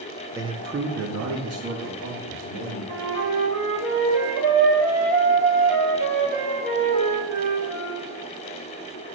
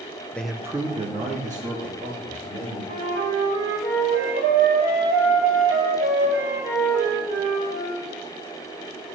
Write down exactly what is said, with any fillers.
They have proved they're not even smoking at all. It's amazing.